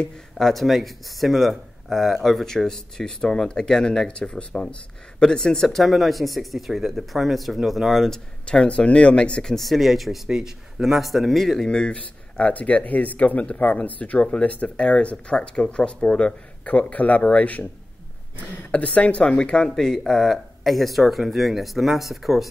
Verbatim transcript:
uh, to make similar uh, overtures to Stormont, again a negative response. But it's in September nineteen sixty-three that the Prime Minister of Northern Ireland, Terence O'Neill, makes a conciliatory speech. Lemass then immediately moves uh, to get his government departments to draw up a list of areas of practical cross-border co collaboration. At the same time, we can't be uh, ahistorical in viewing this. Lemass, of course,